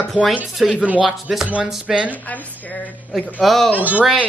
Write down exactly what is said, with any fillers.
points to even watch this one spin. I'm scared. Like, oh, great.